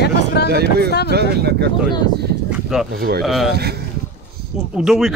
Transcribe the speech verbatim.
Як вас правильно представити? Правильно, як так? Да. Називаєтесь? Удовий